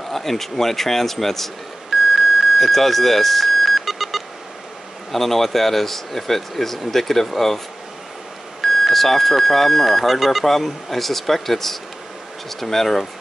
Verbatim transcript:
and when it transmits, it does this. I don't know what that is, if it is indicative of a software problem or a hardware problem. I suspect it's just a matter of